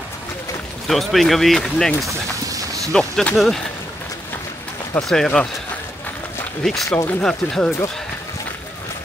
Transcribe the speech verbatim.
Då springer vi längs slottet nu. Passerar riksdagen här till höger.